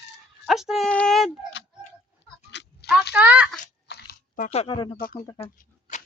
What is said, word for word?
Astrid! Paka! Paka ka rin, napakunta ka.